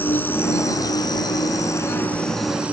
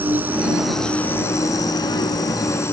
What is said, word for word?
(no speech)